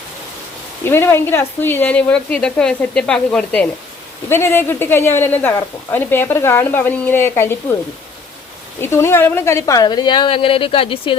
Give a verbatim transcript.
ഇവന് ഭയങ്കര അസൂയ. ഞാൻ ഇവർക്ക് ഇതൊക്കെ സെറ്റപ്പ് ആക്കി കൊടുത്തേന്. ഇവനിതേ കിട്ടിക്കഴിഞ്ഞാൽ അവനെല്ലാം തകർക്കും. അവന് പേപ്പർ കാണുമ്പോൾ അവനിങ്ങനെ കലിപ്പ് വരും. ഈ തുണി കാണുമ്പോഴും കലിപ്പാണ്. അവന് ഞാൻ അങ്ങനെ ഒരു അഡ്ജസ്റ്റ് ചെയ്ത്